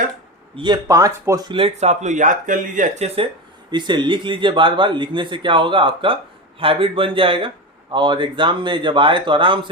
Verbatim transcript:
ये पांच पोस्टुलेट्स आप लोग याद कर लीजिए अच्छे से, इसे लिख लीजिए बार बार। लिखने से क्या होगा, आपका हैबिट बन जाएगा और एग्जाम में जब आए तो आराम से